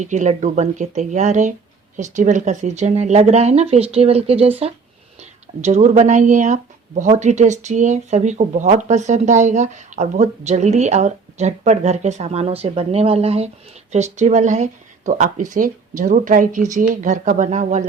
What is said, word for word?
के लड्डू बन के तैयार है। फेस्टिवल का सीजन है, लग रहा है ना फेस्टिवल के जैसा। ज़रूर बनाइए आप, बहुत ही टेस्टी है, सभी को बहुत पसंद आएगा और बहुत जल्दी और झटपट घर के सामानों से बनने वाला है। फेस्टिवल है तो आप इसे ज़रूर ट्राई कीजिए। घर का बना हुआ